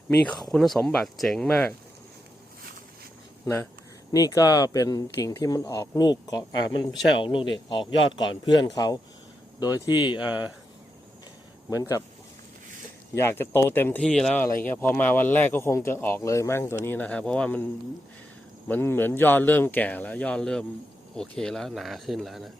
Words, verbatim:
มีคุณสมบัติเจ๋งมากนะนี่ก็เป็นกิ่งที่มันออกลูกก่อนอ่ามันไม่ใช่ออกลูกดิออกยอดก่อนเพื่อนเขาโดยที่อ่าเหมือนกับอยากจะโตเต็มที่แล้วอะไรเงี้ยพอมาวันแรกก็คงจะออกเลยมั่งตัวนี้นะครับเพราะว่ามันมันเหมือนยอดเริ่มแก่แล้วยอดเริ่มโอเคแล้วหนาขึ้นแล้วนะ